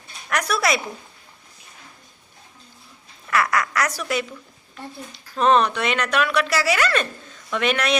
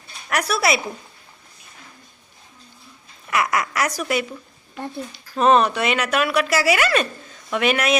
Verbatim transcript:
આ શું કાપ્યું? આ આ આ શું કાપ્યું? હા, તો એના ત્રણ કટકા કર્યા ને. હવે એના અહીંયા